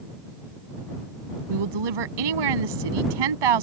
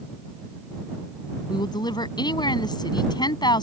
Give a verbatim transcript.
We will deliver anywhere in the city ten thousand